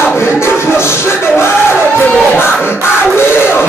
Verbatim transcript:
if you send the word of the Lord, I will